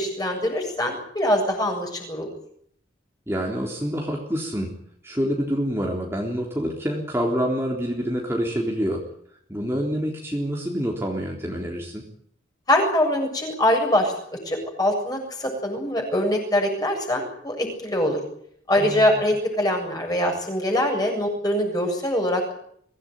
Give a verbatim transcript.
çeşitlendirirsen biraz daha anlaşılır olur. Yani aslında haklısın. Şöyle bir durum var ama ben not alırken kavramlar birbirine karışabiliyor. Bunu önlemek için nasıl bir not alma yöntemi önerirsin? Her kavram için ayrı başlık açıp altına kısa tanım ve örnekler eklersen bu etkili olur. Ayrıca renkli kalemler veya simgelerle notlarını görsel olarak